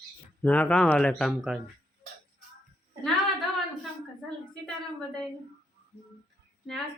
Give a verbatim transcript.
ના કામ હાલે કામકાજ નાવા ધોવાનું કામકાજ હાલે સીતારામ બધાય ને